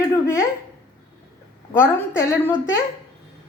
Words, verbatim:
ডুবিয়ে গরম তেলের মধ্যে